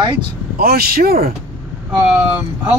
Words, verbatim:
Right? Oh, sure. Um, how